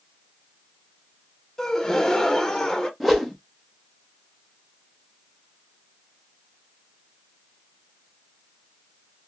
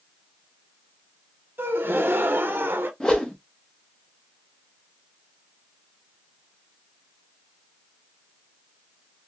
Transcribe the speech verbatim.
(no speech)